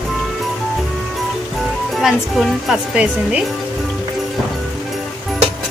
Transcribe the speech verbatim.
one spoon పసుపు వేసింది,